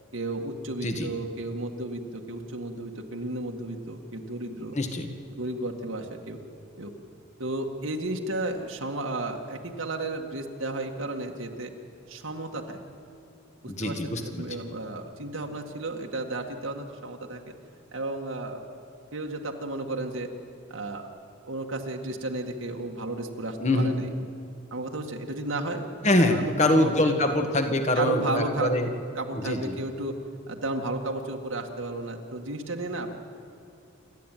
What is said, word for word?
কেউ জি, উচ্চবিত্ত, জি। কেউ মধ্যবিত্ত, কেউ উচ্চ মধ্যবিত্ত, কেউ নিম্ন মধ্যবিত্ত, কেউ দরিদ্র, নিশ্চয়ই। গরিব ঘর থেকে আসা কেউ, কেউ। তো এই জিনিসটা সমা আ একই কালারের ড্রেস দেওয়া হয় এই কারণে যে এতে সমতা থাকে। বুঝতে জি, জি পারছেন? বুঝতে পেরেছি। আ চিন্তাভাবনা ছিল এটা যার চিন্তাভাবনা সমতা থাকে এবং আ কেউ যাতে আপনার মনে করেন যে আ ওর কাছে এই ড্রেসটা নেই দেখে ও ভালো ড্রেস পরে আসতে হুম, পারে হুম। নাই। আমার কথা হচ্ছে এটা যদি না হয় হ্যাঁ, হ্যাঁ। তাহলে কারো ভালো উজ্জ্বল কাপড় থাকবে, কারো কারো ভালো কাপ একেবারে কাপড় জি, থাকবে, জি। কেউ একটু আ তেমন ভালো কাপড়-চোপড় পরে আসতে পারবে না। তো জিনিসটা নিয়ে না